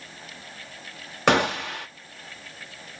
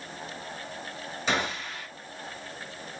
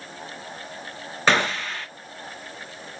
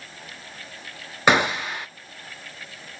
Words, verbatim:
(no speech)